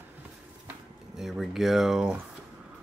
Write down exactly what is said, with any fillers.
There we go.